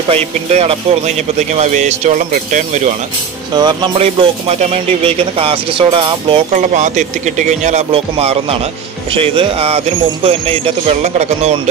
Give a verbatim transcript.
പൈപ്പിൻ്റെ അടപ്പ് തുറന്നു കഴിഞ്ഞപ്പോഴത്തേക്കും ആ വേസ്റ്റ് വെള്ളം റിട്ടേൺ വരുവാണ്. സാധാരണ നമ്മൾ ഈ ബ്ലോക്ക് മാറ്റാൻ വേണ്ടി ഉപയോഗിക്കുന്ന കാസ്റ്റർ സോഡ ആ ബ്ലോക്കുള്ള ഭാഗത്ത് എത്തിക്കിട്ടി കഴിഞ്ഞാൽ ആ ബ്ലോക്ക് മാറുന്നതാണ്. പക്ഷേ ഇത് അതിന് മുമ്പ് തന്നെ ഇതിൻ്റെ അകത്ത് വെള്ളം കിടക്കുന്നതുകൊണ്ട്